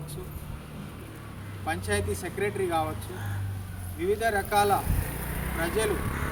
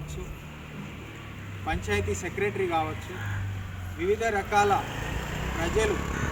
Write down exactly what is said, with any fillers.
panchayat secretary కావచ్చు, వివిధ రకాల ప్రజలు